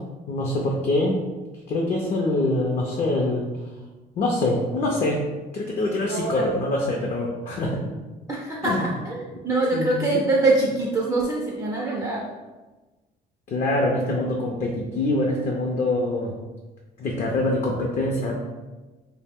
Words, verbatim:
No sé por qué. Creo que es el, no sé, el, no sé, no sé. Creo que tengo que ir al No, psicólogo, bueno. no lo sé, pero... No, yo creo que desde chiquitos nos enseñan a ganar. Claro, en este mundo competitivo, en este mundo de carrera de competencia,